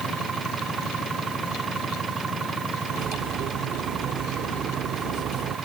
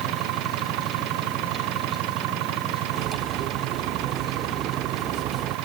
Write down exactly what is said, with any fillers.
(no speech)